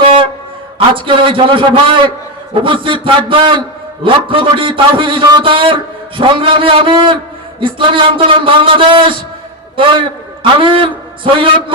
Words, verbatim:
আজকের এই জনসভায় উপস্থিত থাকবেন লক্ষ কোটি তাওহীদি জনতার সংগ্রামী আমির, ইসলামী আন্দোলন বাংলাদেশ এর আমির সৈয়দ